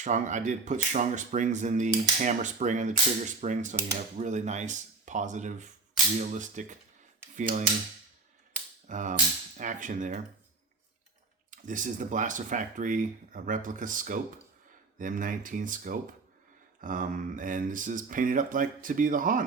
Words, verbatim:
Strong. I did put stronger springs in the hammer spring and the trigger spring, so you have really nice, positive, realistic feeling um, action there. This is the Blaster Factory uh, replica scope, the M nineteen scope, um, and this is painted up like to be the Hahn.